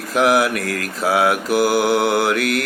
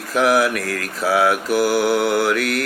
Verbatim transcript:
নিরীক্ষা নিরীক্ষা করি।